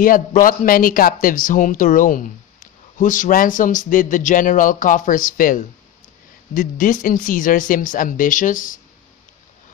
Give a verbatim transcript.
He had brought many captives home to Rome, whose ransoms did the general coffers fill. Did this in Caesar seem ambitious?